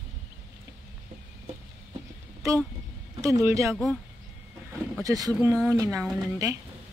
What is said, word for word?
또, 또 놀자고? 어제 슬그머니 나오는데?